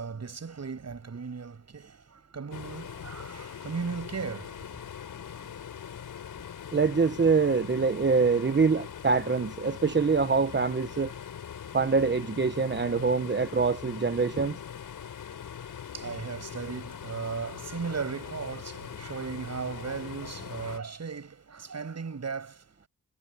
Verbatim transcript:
uh, discipline and communal ca- communal communal care. Let's just uh, rela- uh, reveal patterns, especially how families uh, funded education and homes across generations. I have studied uh, similar records showing how values uh, shape spending depth